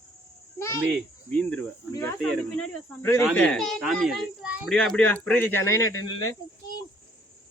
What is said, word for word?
தம்பி வீந்துருவ அந்த எட்டையா இருக்கு சாமி சாமி அது இப்படி வா இப்படி வா பிரீதிச்சா நைன் எட்டு இல்ல